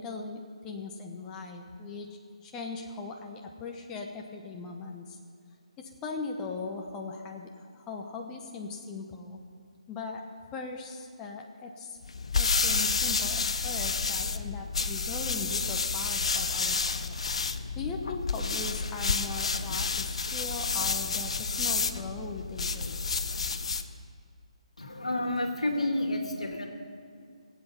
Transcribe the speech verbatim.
little things in life which change how I appreciate everyday moments. It's funny though how, hab- how hobbies seem simple, but first, uh, it's it seems simple at first, but end up revealing deeper parts of ourselves. Do you think hobbies are more about the skill or the personal growth they bring? Um, for me, it's definitely